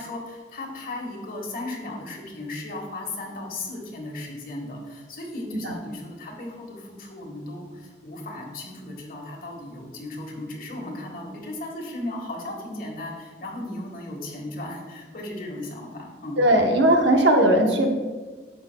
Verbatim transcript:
说他拍一个三十秒的视频是要花三到四天的时间的。所以就像你说的，他背后的付出我们都无法清楚地知道他到底有经受什么，只是我们看到，诶，这三四十秒好像挺简单，然后你又能有钱赚，会是这种想法，嗯。对，因为很少有人去